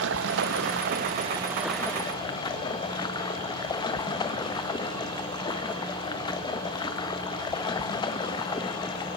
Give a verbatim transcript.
(no speech)